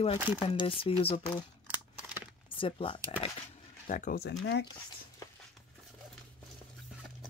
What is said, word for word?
what I keep in this reusable Ziploc bag. That goes in next.